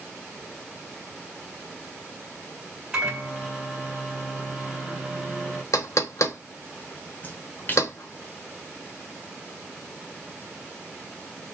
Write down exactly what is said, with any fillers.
(no speech)